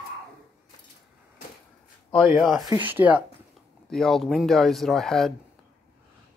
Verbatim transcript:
I uh, fished out the old windows that I had